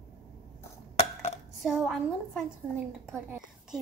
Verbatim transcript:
So I'm gonna find something to put in. Okay.